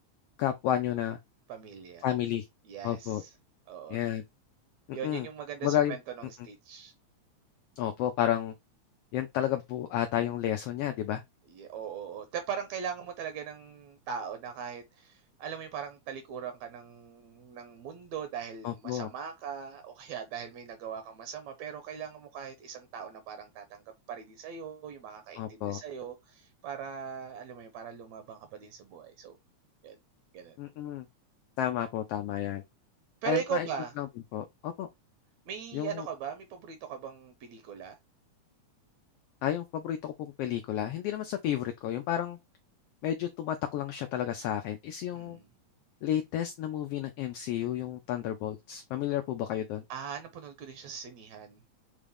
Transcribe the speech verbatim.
Kapwa niyo na Pamilya. family. Opo, Yes, oo. 'yan. 'Yun, 'yun Mm, yung maganda sa kumbaga yung kwento ng mm. Stitch. Opo, parang 'yan talaga po ata yung lesson niya, 'di ba? Ye oo, oo. Ta parang kailangan mo talaga ng tao na kahit alam mo yung parang talikuran ka ng ng mundo dahil Opo, masama ka o kaya dahil may nagawa kang masama, pero kailangan mo kahit isang tao na parang tatanggap pa rin sa'yo, yung makakaintindi opo. sa'yo, para alam mo yun, para lumabang ka pa din sa buhay. So, 'yan, gano'n. Mm, tama po, tama 'yan. Pero And ikaw ba, nais lang din po opo, may ano yung ka ba, may paborito ka bang pelikula? ah, yung paborito ko pong pelikula, hindi naman sa favorite ko, yung parang medyo tumatak lang siya talaga sa'kin is yung Mm. latest na movie ng M C U, yung Thunderbolts. Familiar po ba kayo dun? Ah, napanood ko din siya sa sinehan.